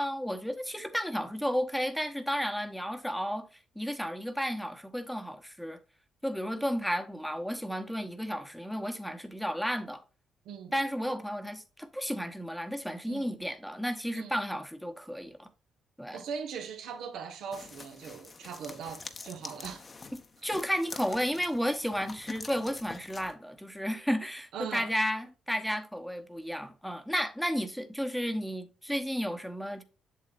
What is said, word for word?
嗯，我觉得其实半个小时就 OK，但是当然了，你要是熬一个小时、一个半小时会更好吃。就比如说炖排骨嘛，我喜欢炖一个小时，因为我喜欢吃比较烂的。嗯但是我有朋友他他不喜欢吃那么烂，他喜欢吃硬一点的，那其实半个嗯，小时就可以了。对。所以你只是差不多把它烧熟了，就差不多到就好了。就看你口味，因为我喜欢吃，对，我喜欢吃辣的，就是就大嗯。家大家口味不一样，嗯，那那你最就是你最近有什么